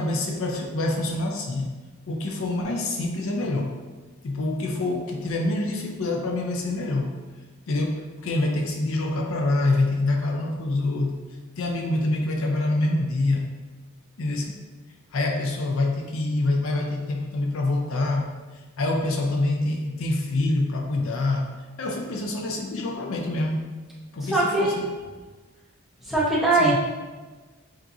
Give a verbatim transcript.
ver se vai funcionar assim. O que for mais simples é melhor. Tipo, o que for, o que tiver menos dificuldade para mim vai ser melhor. Entendeu? Porque ele vai ter que se deslocar para lá, vai ter que dar carona para os outros. Tem amigo meu também que vai trabalhar no mesmo dia. Entendeu? Aí a pessoa vai ter que ir, vai, vai ter tempo também para voltar. Aí o pessoal também tem, tem filho para cuidar. Aí eu fico pensando só nesse deslocamento mesmo. Porque só que, fosse... só que daí,